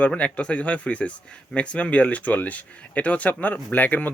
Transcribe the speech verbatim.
পারবেন, একটা সাইজ হয় ফ্রি সাইজ, ম্যাক্সিমাম বিয়াল্লিশ চুয়াল্লিশ। এটা হচ্ছে আপনার ব্ল্যাকের মধ্যে